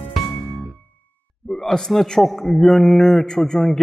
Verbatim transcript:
Aslında çok yönlü çocuğun